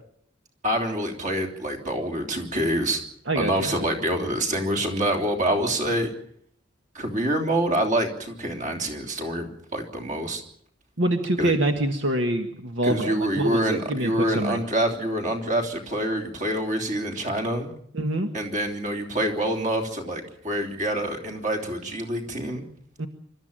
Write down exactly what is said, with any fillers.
I haven't really played like the older two Ks I got enough you. to like be able to distinguish them that well, but I will say career mode, I like two K nineteen story like the most. What did two K nineteen story involve? Because you were Like, you what were was it? Give an me a you quick were an summary. undrafted you were an undrafted player. You played overseas in China, Mm-hmm. and then you know you played well enough to like where you got an invite to a G League team,